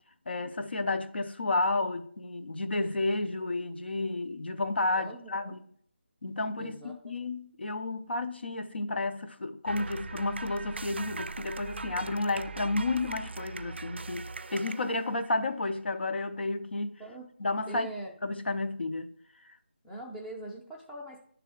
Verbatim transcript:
é, saciedade pessoal, e de desejo e de, de vontade, sabe? Aham, Então, por isso exatamente. que eu parti, assim, para essa, como disse, por uma filosofia de vida, porque depois, assim, abre um leque para muito mais coisas, assim, que, que a gente poderia conversar depois, que agora eu tenho que dar uma saída É, para buscar minha filha. não, beleza, a gente pode falar mais